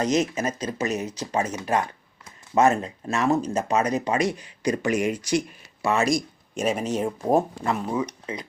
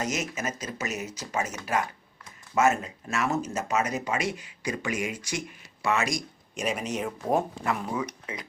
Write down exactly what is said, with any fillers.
ஏ என திருப்பள்ளி எழுச்சி பாடுகின்றார். வாருங்கள் நாமும் இந்த பாடலை பாடி திருப்பள்ளி எழுச்சி பாடி இறைவனை எழுப்புவோம். நம்